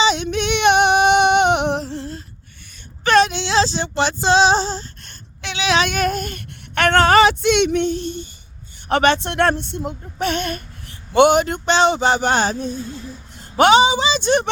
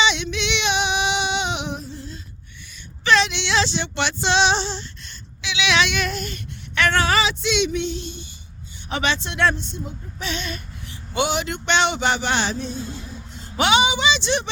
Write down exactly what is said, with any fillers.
mi o bẹ́ẹ̀nìyàn ṣe pọ̀ tó nílé ayé ẹ rántí mi ọba tó dá mi sí mo dúpẹ́ mo dúpẹ́ ó bàbá mi mo wájú.